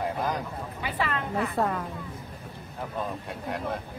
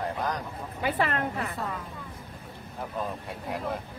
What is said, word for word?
ไหนบ้างไม่สร้างไม่สร้างครับอ๋อแข็งแข็งไว้